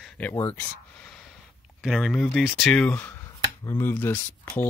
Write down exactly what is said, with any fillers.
it works. Gonna remove these two, remove this pull